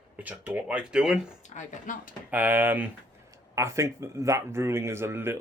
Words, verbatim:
which I don't like doing. I bet not. Um, I think that ruling is a little